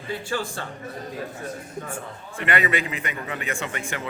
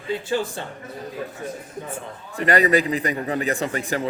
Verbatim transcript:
Dichosa. So now you're making me think we're going to get something similar.